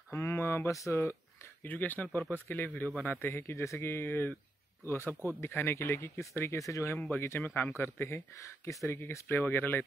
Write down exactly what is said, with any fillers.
हम बस educational purpose के लिए वीडियो बनाते हैं कि जैसे कि सबको दिखाने के लिए कि किस तरीके से जो है हम बगीचे में काम करते हैं, किस तरीके के स्प्रे वगैरह